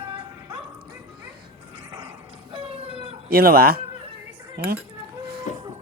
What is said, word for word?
yên rồi bà. Ừ.